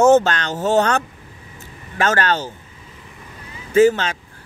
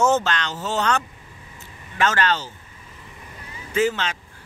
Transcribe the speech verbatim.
Tế bào hô hấp, đau đầu, tim mạch,